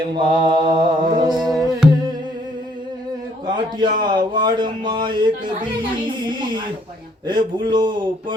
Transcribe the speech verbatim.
કાઠિયાવાડમાં એક દી એ ભૂલો